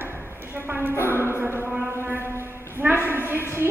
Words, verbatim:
że Pani jest zadowolona z naszych dzieci.